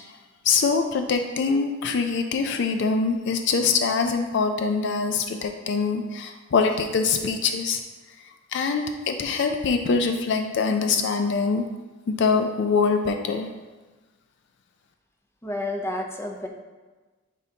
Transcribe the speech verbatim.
So, protecting creative freedom is just as important as protecting political speeches, and it helps people reflect the understanding the world better. Well, that's a